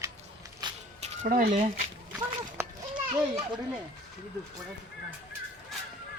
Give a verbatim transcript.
ಕೊಡವಲ್ಲಿ ಏಯ್ ಕೊಡಲೇ ಇದು ಕೊಡ